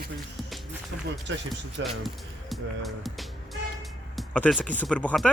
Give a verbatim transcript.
To było wcześniej przy tym. A to jest jakiś super bohater?